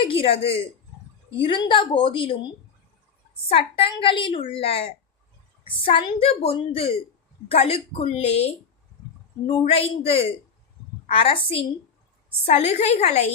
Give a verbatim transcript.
இருந்த போதிலும் சட்டங்களிலுள்ள சந்து பொந்துகளுக்குள்ளே நுழைந்து அரசின் சலுகைகளை